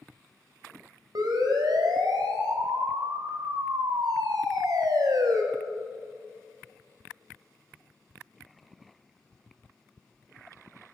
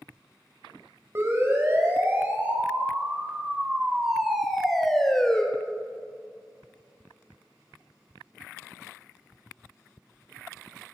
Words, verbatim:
(no speech)